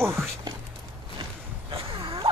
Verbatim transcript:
Ой.